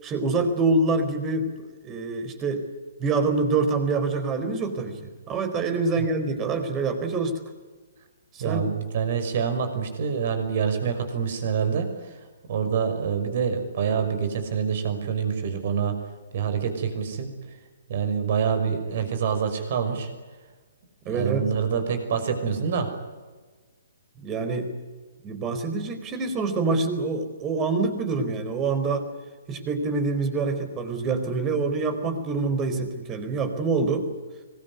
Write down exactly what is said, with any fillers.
şey Uzak Doğulular gibi e, işte bir adamda dört hamle yapacak halimiz yok tabii ki. Ama tabii elimizden geldiği kadar bir şeyler yapmaya çalıştık. Sen Ya bir tane şey anlatmıştı. Yani bir yarışmaya katılmışsın herhalde. Orada e, bir de bayağı bir geçen sene de şampiyonuymuş çocuk. Ona bir hareket çekmişsin. Yani bayağı bir herkes ağzı açık kalmış. evet Yani evet. bunları da pek bahsetmiyorsun da. Yani bahsedilecek bir şey değil sonuçta maçın o, o anlık bir durum yani. O anda hiç beklemediğimiz bir hareket var rüzgar tırıyla. Onu yapmak durumunda hissettim kendimi. Yaptım oldu.